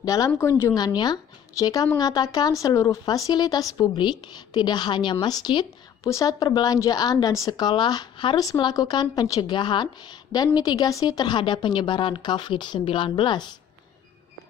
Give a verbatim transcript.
Dalam kunjungannya, J K mengatakan seluruh fasilitas publik, tidak hanya masjid, pusat perbelanjaan, dan sekolah harus melakukan pencegahan dan mitigasi terhadap penyebaran COVID sembilan belas.